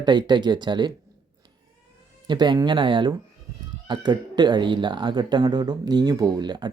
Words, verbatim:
ടൈറ്റാക്കി വെച്ചാൽ ഇപ്പോൾ എങ്ങനെ ആയാലും ആ കെട്ട് അഴിയില്ല, ആ കെട്ട് അങ്ങോട്ടും ഇങ്ങോട്ടും നീങ്ങി പോവില്ല.